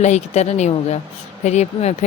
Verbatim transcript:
Apply किया नहीं हो गया। फिर ये फिर